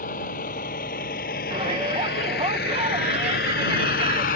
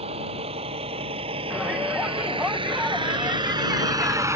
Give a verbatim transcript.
(no speech)